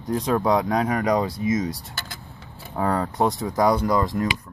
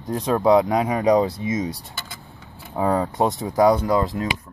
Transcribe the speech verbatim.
These are about nine hundred dollars used, or close to a thousand dollars new for